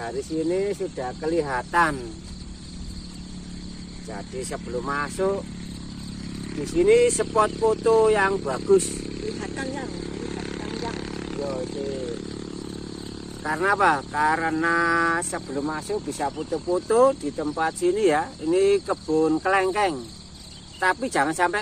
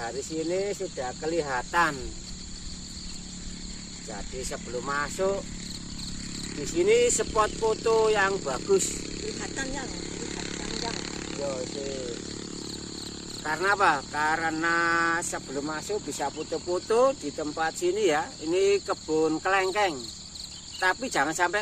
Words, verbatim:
Dari sini sudah kelihatan. Jadi sebelum masuk, di sini spot foto yang bagus. Kelihatan yang, kelihatan yang. Yo sih. Karena apa? Karena sebelum masuk bisa foto-foto di tempat sini ya. Ini kebun kelengkeng. Tapi jangan sampai